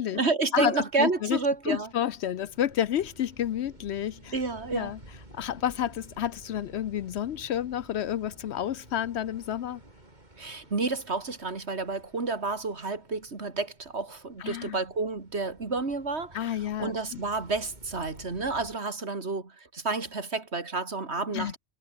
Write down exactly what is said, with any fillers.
Ich Ah, denke das noch kann ich gerne mir richtig zurück, gut ja. vorstellen. Das wirkt ja richtig gemütlich. Ja, ja. Ja. Ha was hattest hattest du dann irgendwie 'n Sonnenschirm noch oder irgendwas zum Ausfahren dann im Sommer? Ne, das brauchte ich gar nicht, weil der Balkon, der war so halbwegs überdeckt, auch v durch den Ah. Balkon, der über mir war. Ah ja. Und das war Westseite, ne? Also, da hast du dann so das war eigentlich perfekt, weil grad so am Abend nach